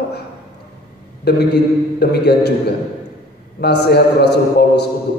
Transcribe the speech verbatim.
Demikian, demikian juga nasihat Rasul Paulus untuk